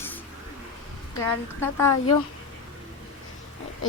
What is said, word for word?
Galit na tayo.